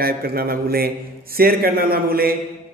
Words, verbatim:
Subscribe करना ना भूलें, शेयर करना ना भूलें।